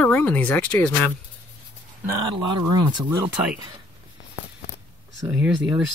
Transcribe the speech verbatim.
room in these X Js, man. Not a lot of room. It's a little tight. So here's the other side.